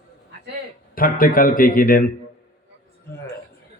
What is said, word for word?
থাকতে কালকে কিনেন।